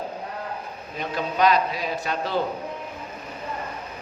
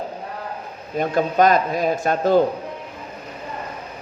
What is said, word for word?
Yang keempat, eh, satu.